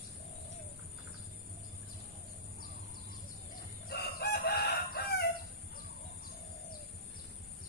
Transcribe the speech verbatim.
(no speech)